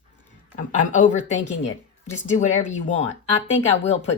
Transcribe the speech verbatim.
I'm, I'm overthinking it. Just do whatever you want. I think I will put